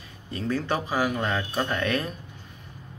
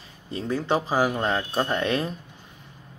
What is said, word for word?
diễn biến tốt hơn là có thể